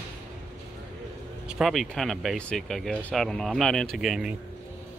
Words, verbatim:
It's probably kind of basic, I guess. I don't know. I'm not into gaming.